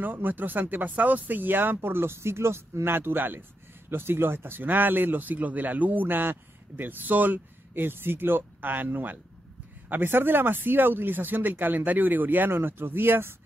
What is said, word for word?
¿no? Nuestros antepasados se guiaban por los ciclos naturales, los ciclos estacionales, los ciclos de la luna, del sol, el ciclo anual. A pesar de la masiva utilización del calendario gregoriano en nuestros días,